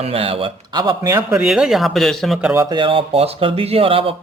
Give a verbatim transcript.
में आया हुआ है। आप अपने आप करिएगा, यहाँ पे जैसे मैं करवाते जा रहा हूँ आप पॉज कर दीजिए और आप